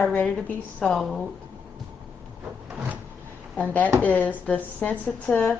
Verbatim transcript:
are ready to be sold, and that is the Sensitive